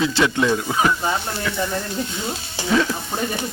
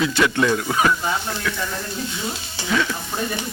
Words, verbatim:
ఒప్పించట్లేరు.